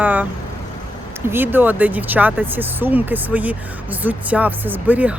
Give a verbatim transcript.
відео, де дівчата ці сумки свої, взуття, все зберігають.